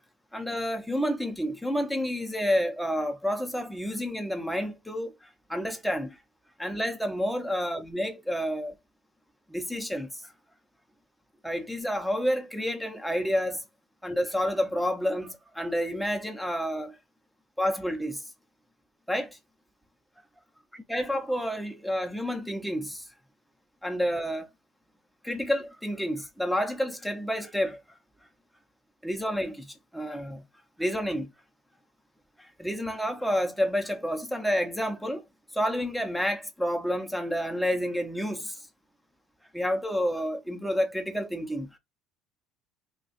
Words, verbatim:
And uh, human thinking human thinking is a uh, process of using in the mind to understand, analyze the more, uh, make uh, decisions. Uh, it is uh, however create an ideas and uh, solve the problems and uh, imagine uh, possibilities, right? Type of uh, hu- uh, human thinkings and uh, critical thinkings, the logical step by step reasoning, uh, reasoning reasoning of uh, step by step process and uh, example solving a max problems and uh, analyzing a news. We have to uh, improve the critical thinking.